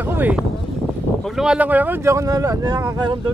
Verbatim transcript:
Ako eh. Pag lumalang ko ako, hindi ako nakakaramdam